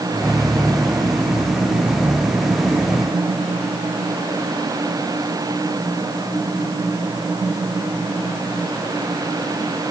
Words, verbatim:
(no speech)